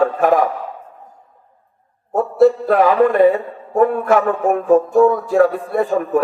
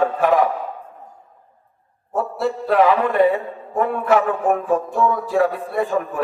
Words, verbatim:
খারাপ। প্রত্যেকটা আমলের পুঙ্খানুপুঙ্খ চুলচেরা বিশ্লেষণ করে